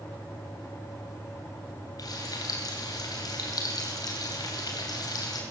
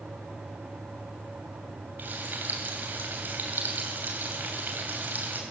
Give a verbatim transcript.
(no speech)